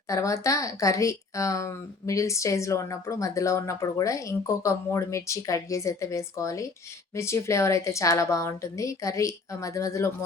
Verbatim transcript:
తర్వాత కర్రీ ఆహ్, మిడిల్ స్టేజ్‌లో ఉన్నప్పుడు మధ్యలో ఉన్నప్పుడు గూడా ఇంకొక మూడు మిర్చి కట్ జేసైతే వేసుకోవాలి. మిర్చి ఫ్లేవర్ అయితే చాలా బావుంటుంది. కర్రీ ఆహ్, మధ్య మధ్యలో